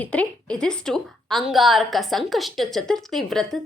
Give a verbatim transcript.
ಸ್ನೇಹಿತರೆ, ಇದಿಷ್ಟು ಅಂಗಾರಕ ಸಂಕಷ್ಟ ಚತುರ್ಥಿ ವ್ರತದ